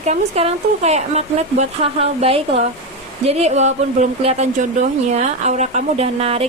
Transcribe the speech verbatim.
Kamu sekarang tuh kayak magnet buat hal-hal baik loh. Jadi walaupun belum kelihatan jodohnya, aura kamu udah narik